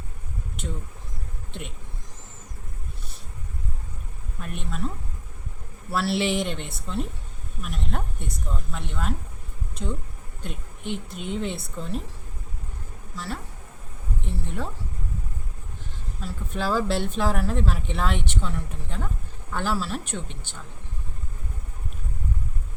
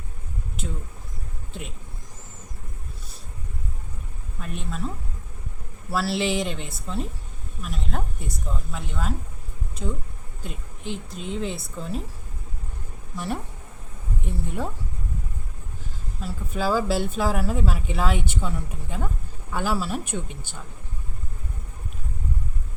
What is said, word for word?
Two three. మళ్ళీ మనం one layer వేసుకొని మనం ఇలా తీసుకోవాలి. మళ్ళీ వన్ టూ త్రీ, ఈ త్రీ వేసుకొని మనం ఇందులో మనకు ఫ్లవర్ బెల్ ఫ్లవర్ అన్నది మనకి ఇలా ఇచ్చుకొని ఉంటుంది కదా, అలా మనం చూపించాలి.